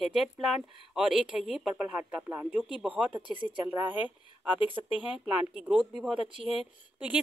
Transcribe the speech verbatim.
डेजेड plant, और एक है ये पर्पल हार्ट का प्लांट जो कि बहुत अच्छे से चल रहा है। आप देख सकते हैं प्लांट की ग्रोथ भी बहुत अच्छी है। तो ये